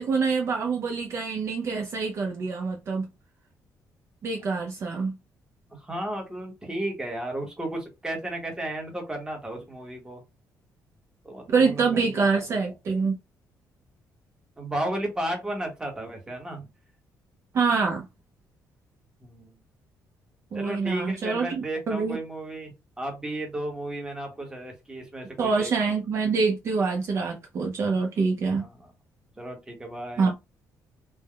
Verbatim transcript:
देखो ना, ये बाहुबली का एंडिंग कैसा ही कर दिया, मतलब बेकार सा। हाँ मतलब ठीक है यार, उसको कुछ कैसे ना कैसे एंड तो करना था उस मूवी को, तो पर मतलब इतना उन्होंने वो बेकार कर सा दिया। एक्टिंग। बाहुबली पार्ट वन अच्छा था वैसे, है ना। हाँ। हम्म। चलो वही ना। ठीक है, फिर चलो मैं ठीक है देखता हूँ कोई अभी। मूवी। आप भी ये दो मूवी मैंने आपको सजेस्ट की, इसमें से कोई देख लो। शॉशैंक मैं देखती हूँ आज रात को, चलो ठीक है। हाँ चलो ठीक है, बाय। हाँ।